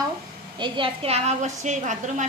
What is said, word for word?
এই যে আজকে আমাবস্যা ভাদ্র মাস